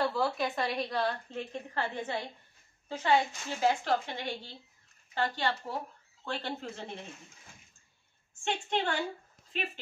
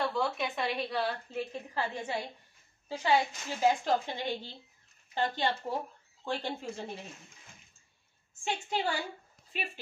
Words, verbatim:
Work कैसा रहेगा लेके दिखा दिया जाए तो शायद ये बेस्ट ऑप्शन रहेगी, ताकि आपको कोई कंफ्यूजन नहीं रहेगी। Sixty one fifty